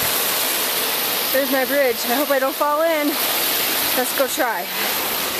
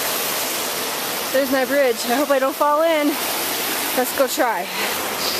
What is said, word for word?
There's my bridge. I hope I don't fall in. Let's go try.